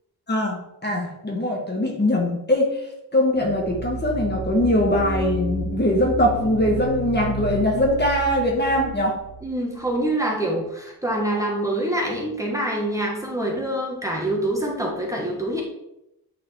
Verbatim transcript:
Ờ, à, đúng rồi, tớ bị nhầm. Ê, công nhận là cái concert này nó có nhiều bài về dân tộc, về dân nhạc, gọi là nhạc dân ca Việt Nam nhỉ? Ừ, hầu như là kiểu toàn là làm mới lại những cái bài nhạc xong rồi đưa cả yếu tố dân tộc với cả yếu tố hiện